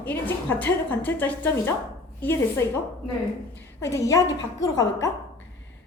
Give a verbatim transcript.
일 인칭 관찰, 관찰자 시점이죠? 이해됐어 이거? 네. 그럼 이제 이야기 밖으로 가볼까?